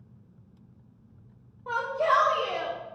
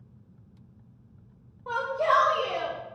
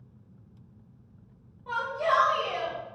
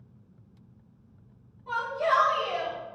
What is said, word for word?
I'll kill you!